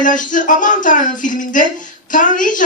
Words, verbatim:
paylaştığı Aman Tanrım filminde Tanrı'yı